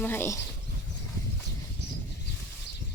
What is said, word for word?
มาให้